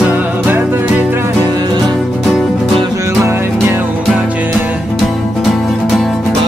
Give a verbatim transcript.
в этой траве. Пожелай мне удачи.